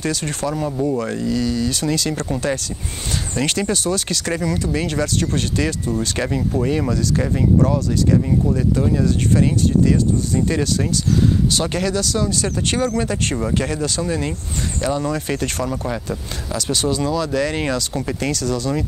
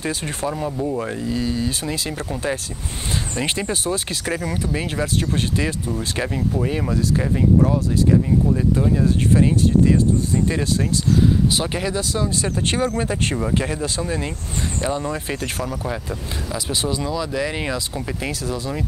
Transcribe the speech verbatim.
texto de forma boa, e isso nem sempre acontece. A gente tem pessoas que escrevem muito bem diversos tipos de texto, escrevem poemas, escrevem prosa, escrevem coletâneas diferentes de textos interessantes, só que a redação dissertativa e argumentativa, que é a redação do Enem, ela não é feita de forma correta. As pessoas não aderem às competências, elas não